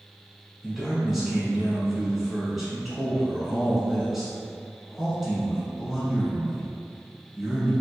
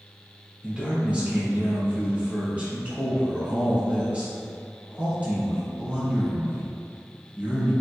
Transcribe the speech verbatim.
And darkness came down through the firs, who told her all this, haltingly, blunderingly, yearningly.